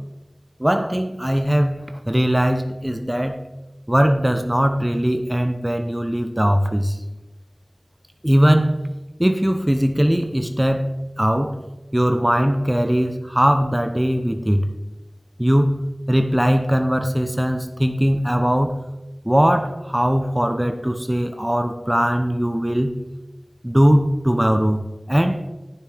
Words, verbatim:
One thing I have realized is that work does not really end when you leave the office. Even if you physically step out, your mind carries half the day with it. You reply conversations thinking about what, how, forget to say, or plan you will do tomorrow. And